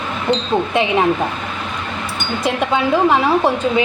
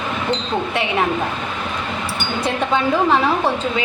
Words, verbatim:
ఉప్పు తగినంత. చింతపండు మనం కొంచెం